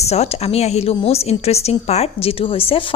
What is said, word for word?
পিছত আমি আহিলো মোস্ট ইন্টাৰেষ্টিং পাৰ্ট যেটো হৈছে